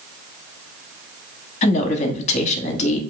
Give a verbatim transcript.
A note of invitation, indeed.